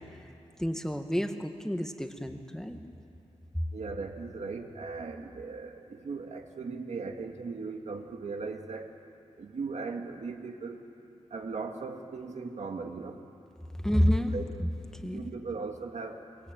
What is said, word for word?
Think so. Way of cooking is different, right? Yeah, that is right. And uh, if you actually pay attention, you will come to realize that you and we people have lots of things in common. You know, like Mm-hmm. you Okay. people also have